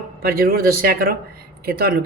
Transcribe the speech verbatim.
ਪਰ ਜ਼ਰੂਰ ਦੱਸਿਆ ਕਰੋ ਕਿ ਤੁਹਾਨੂੰ